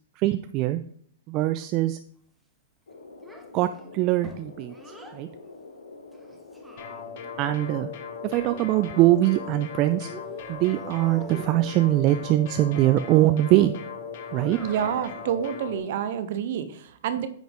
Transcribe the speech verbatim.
streetwear versus Kotler debates, right? And uh, if I talk about Bowie and Prince, they are the fashion legends in their own way, right? Yeah, totally. I agree. And the